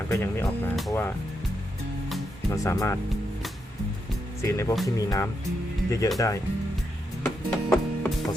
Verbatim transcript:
ก็ยังไม่ออกมาเพราะว่ามันสามารถซีนในพวกที่มีน้ำเยอะๆได้